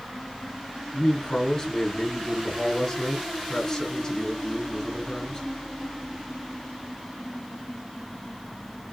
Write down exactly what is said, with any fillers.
You and Carlos may have made you go to the hall last night, perhaps something to deal with you those little times.